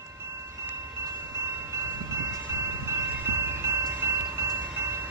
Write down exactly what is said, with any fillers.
(no speech)